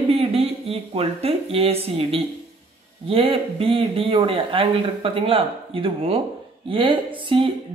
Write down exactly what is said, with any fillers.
A B D equal to A C D. A B D உடைய angle இருக்கு பாத்தீங்களா, இதுவும் A C